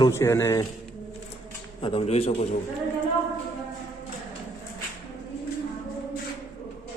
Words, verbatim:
છે અને આ તમે જોઈ શકો છો